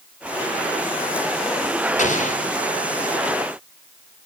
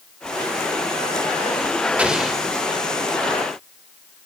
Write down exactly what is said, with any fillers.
(no speech)